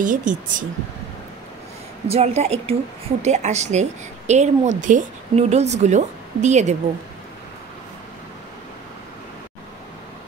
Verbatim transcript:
দিয়ে দিচ্ছি। জলটা একটু ফুটে আসলে এর মধ্যে নুডলসগুলো দিয়ে দেব।